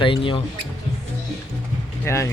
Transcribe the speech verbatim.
sa inyo. Ayan.